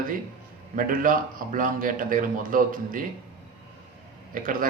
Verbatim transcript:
అది medulla oblongata దగ్గర మొదలవుతుంది. ఎక్కడ